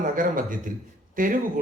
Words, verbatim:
നഗരമധ്യത്തിൽ തെരുവ്